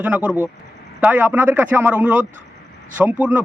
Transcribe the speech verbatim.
আলোচনা করব। তাই আপনাদের কাছে আমার অনুরোধ, সম্পূর্ণ